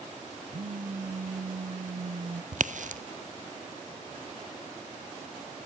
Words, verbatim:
(no speech)